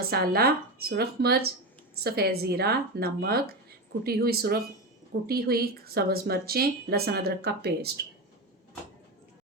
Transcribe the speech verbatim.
मसाला, सुरख मिर्च, सफ़ेद ज़ीरा, नमक, कुटी हुई सुरख कुटी हुई सब्ज़ मिर्चें, लहसुन अदरक का पेस्ट।